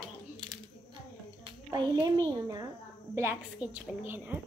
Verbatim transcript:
पहिले मी ना black sketch pen घेणार.